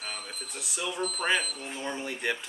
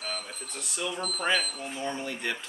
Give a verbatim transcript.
Um, if it's a silver print, we'll normally dip to